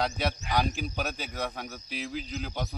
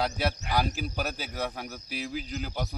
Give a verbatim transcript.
राज्यात आणखीन परत एकदा सांगतो तेवीस जुलैपासून